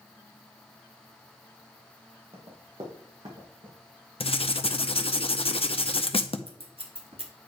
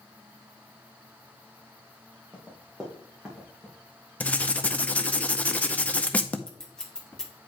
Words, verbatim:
(no speech)